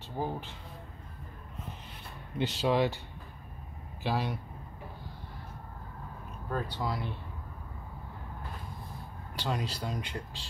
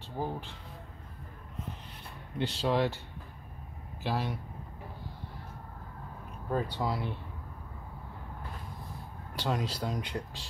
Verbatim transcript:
World. This side, again, very tiny, tiny stone chips.